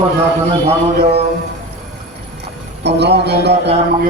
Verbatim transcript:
ਪ੍ਰਸ਼ਾਸਨ ਨੇ ਸਾਨੂੰ ਜੋ ਪੰਦਰਾਂ ਦਿਨ ਦਾ ਟਾਈਮ ਮੰਗਿਆ